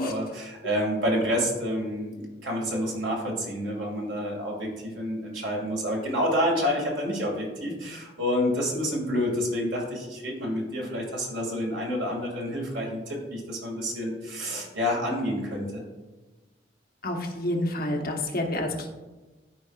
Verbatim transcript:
aber, ähm, bei dem Rest, ähm, kann man das ja nur so nachvollziehen, ne, weil man da objektiv en entscheiden muss. Aber genau da entscheide ich halt dann nicht objektiv und das ist 'n bisschen blöd. Deswegen dachte ich, ich rede mal mit dir. Vielleicht hast du da so den einen oder anderen hilfreichen Tipp, wie ich das mal 'n bisschen, ja, angehen könnte. Auf jeden Fall, das werden wir als